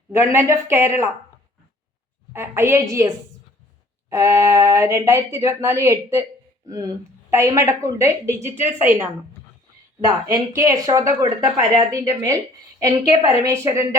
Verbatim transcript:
Government of Kerala I A G S രണ്ടായിരത്തി ഇരുപത്തിനാല് എട്ട് ടൈം അടക്കമുണ്ട്. ഡിജിറ്റൽ സൈനാണ്. ഇതാ എൻ കെ യശോദ കൊടുത്ത പരാതിൻ്റെ മേൽ എൻ കെ പരമേശ്വരൻ്റെ